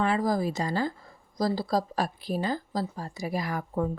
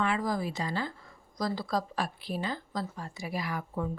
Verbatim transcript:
ಮಾಡುವ ವಿಧಾನ: ಒಂದು ಕಪ್ ಅಕ್ಕಿನ ಒಂದು ಪಾತ್ರೆಗೆ ಹಾಕ್ಕೊಂಡು